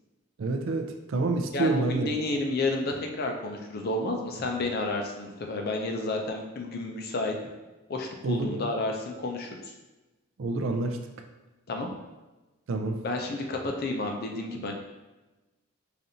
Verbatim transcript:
Evet evet. Tamam Gel istiyorum bugün hani. deneyelim, yarın da tekrar konuşuruz olmaz mı? Sen beni ararsın bu sefer. Ben yarın zaten bütün gün müsaitim. Boşluk Olur. bulduğumda ararsın, konuşuruz. Olur anlaştık. Tamam. Tamam. Ben şimdi kapatayım abi. Dediğim gibi hani